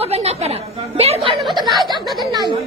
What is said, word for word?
করবেন না আপনারা, বের করার মতো রাইট আপনাদের নাই।